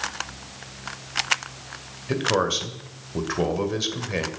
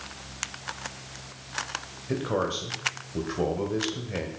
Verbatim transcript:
hit Carson with twelve of his companions.